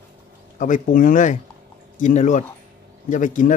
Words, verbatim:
เอาไปปรุงยังเลยกินในรวดอย่าไปกินนะ